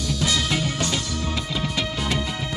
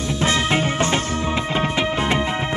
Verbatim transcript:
(no speech)